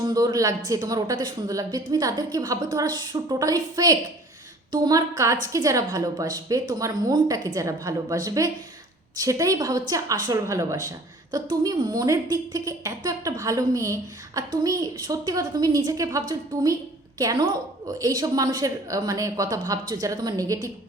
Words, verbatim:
সুন্দর লাগছে, তোমার ওটাতে সুন্দর লাগবে, তুমি তাদেরকে ভাবো তোরা টোটালি ফেক। তোমার কাজকে যারা ভালোবাসবে, তোমার মনটাকে যারা ভালোবাসবে, সেটাই হচ্ছে আসল ভালোবাসা। তো তুমি মনের দিক থেকে এত একটা ভালো মেয়ে, আর তুমি সত্যি কথা তুমি নিজেকে ভাবছো, তুমি কেন এইসব মানুষের মানে কথা ভাবছো যারা তোমার নেগেটিভ